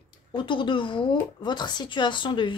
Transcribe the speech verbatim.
autour de vous, votre situation de vie.